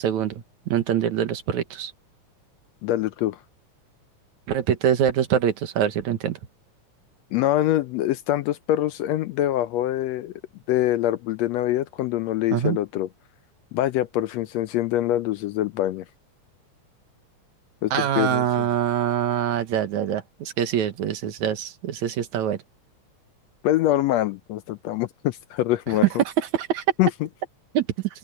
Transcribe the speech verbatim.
Segundo, no entendí el de los perritos. Dale tú. Repite ese de los perritos, a ver si lo entiendo. No, no, están dos perros en, debajo de, del árbol de Navidad cuando uno le dice Ajá. al otro, vaya, por fin se encienden las luces del baño. ¿Esto qué es eso? Ah, ya, ya, ya. Es que sí, ese, ese, ese sí está bueno. Pues normal, nos tratamos, está re malo.